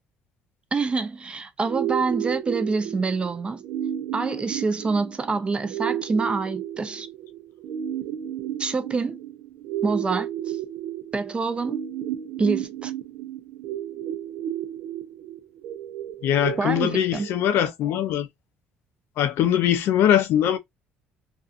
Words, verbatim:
Ama bence bilebilirsin, belli olmaz. Ay Işığı Sonatı adlı eser kime aittir? Chopin, Mozart, Beethoven, Liszt. Ya Var mı aklımda bir fikrin? isim var aslında ama aklımda bir isim var aslında ama